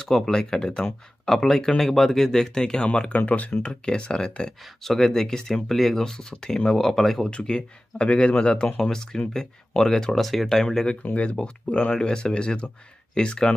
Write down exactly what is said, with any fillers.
इसको अप्लाई कर देता हूँ। अप्लाई करने के बाद गाइस देखते हैं कि हमारा कंट्रोल सेंटर कैसा रहता है। सो गाइस देखिए सिंपली एकदम दोस्तों थीम है वो अप्लाई हो चुकी है। अभी गाइस मैं जाता हूँ होम स्क्रीन पे और गाइस थोड़ा सा ये टाइम लेगा क्योंकि गाइस बहुत पुराना डिवाइस है वैसे तो, इस कारण